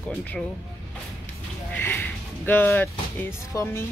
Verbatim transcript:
control. God is for me.